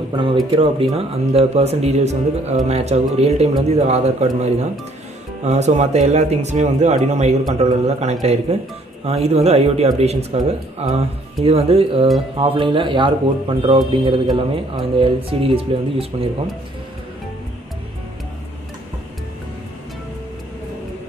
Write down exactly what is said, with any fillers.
இப்போ நம்ம வைக்கிறோம் அப்படின்னா அந்த பர்சன் டீட்டெயில்ஸ் வந்து மேட்ச் ஆகும். ரியல் டைமில் வந்து இது ஆதார் கார்டு மாதிரி தான். ஸோ மற்ற எல்லா திங்ஸுமே வந்து Arduino மைக்ரோ கண்ட்ரோலரில் தான் கனெக்ட் ஆகிருக்கு. இது வந்து ஐஓடி அப்டேஷன்ஸ்க்காக. இது வந்து ஆஃப்லைனில் யார் போர்ட் பண்ணுறோம் அப்படிங்கிறதுக்கு எல்லாமே இந்த எல்சிடி டிஸ்பிளே வந்து யூஸ் பண்ணியிருக்கோம்.